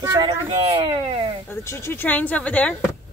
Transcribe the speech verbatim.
It's right over there. Oh, the choo-choo train's over there.